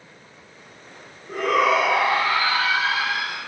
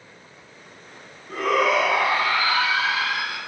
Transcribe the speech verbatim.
(no speech)